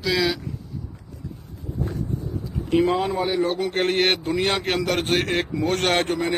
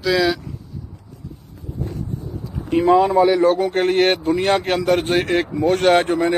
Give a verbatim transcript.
हैं ईमान वाले लोगों के लिए दुनिया के अंदर जो एक मौजा है जो मैंने